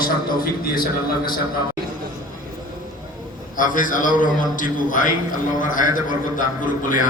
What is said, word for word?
তৌফিক দিয়েছেন, আল্লাহর কাছে আমরা হাফেজ আলাউর রহমান টিপু ভাই, আল্লাহ ওনার হায়াতে বরকত দান করুক বলে